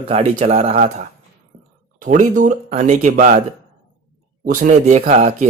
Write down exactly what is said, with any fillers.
गाड़ी चला रहा था। थोड़ी दूर आने के बाद उसने देखा कि